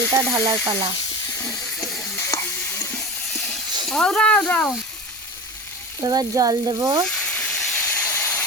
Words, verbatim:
এটা ঢালার পালা। এবার জল দেব।